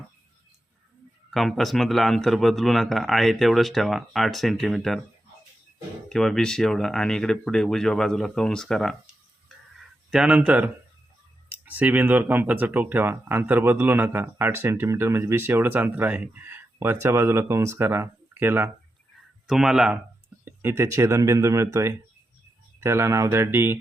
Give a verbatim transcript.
कंपासमधलं अंतर बदलू नका, आहे तेवढंच ठेवा, आठ सेंटीमीटर किंवा वीस एवढं, आणि इकडे पुढे उजव्या बाजूला कंस करा. त्यानंतर सी बिंदूवर कंपाचं टोक ठेवा, अंतर बदलू नका, आठ सेंटीमीटर म्हणजे वीस एवढंच अंतर आहे. वरच्या बाजूला कंस करा, केला. तुम्हाला इथे छेदनबिंदू मिळतोय, त्याला नाव द्या डी.